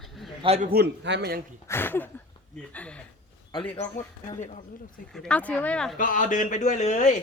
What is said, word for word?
ทายไปพุ่นทายไม่ยังผีเอาเลียดออกหมดเอาเลียดออกเลยเอาถือไว้ป่ะก็เอาเดินไปด้วยเลย